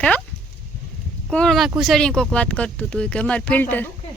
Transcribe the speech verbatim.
કા કોણમાં કુસળીને કોક વાત કરતું હતું કે અમારે ફિલ્ટર